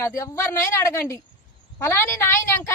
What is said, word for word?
అది ఎవ్వరినైనా అడగండి. ఫలాని నాయన